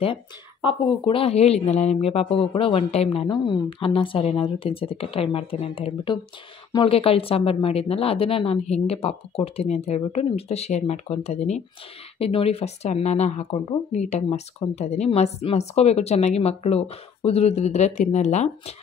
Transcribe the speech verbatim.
ಇರುತ್ತೆ. ಪಾಪುಗೂ ಕೂಡ ಹೇಳಿದ್ನಲ್ಲ ನಿಮಗೆ, ಪಾಪುಗೂ ಕೂಡ ಒನ್ ಟೈಮ್ ನಾನು ಅನ್ನ ಸಾರು ಏನಾದರೂ ತಿನ್ಸೋದಕ್ಕೆ ಟ್ರೈ ಮಾಡ್ತೀನಿ ಅಂತ ಹೇಳ್ಬಿಟ್ಟು ಮೊಳಕೆ ಕಾಳು ಸಾಂಬಾರು ಮಾಡಿದ್ನಲ್ಲ, ಅದನ್ನು ನಾನು ಹೇಗೆ ಪಾಪುಗೆ ಕೊಡ್ತೀನಿ ಅಂತ ಹೇಳ್ಬಿಟ್ಟು ನಿಮ್ಮ ಜೊತೆ ಶೇರ್ ಮಾಡ್ಕೊತಾ ಇದ್ದೀನಿ. ಇದು ನೋಡಿ, ಫಸ್ಟ್ ಅನ್ನನ ಹಾಕ್ಕೊಂಡು ನೀಟಾಗಿ ಮಸ್ಕೊತಾ ಇದ್ದೀನಿ. ಮಸ್ ಮಸ್ಕೋಬೇಕು ಚೆನ್ನಾಗಿ, ಮಕ್ಕಳು ಉದುರುದ್ರಿದ್ರೆ ತಿನ್ನಲ್ಲ.